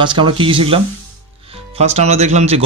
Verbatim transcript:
আজকে আমরা কি কি শিখলাম? ফার্স্ট আমরা দেখলাম যে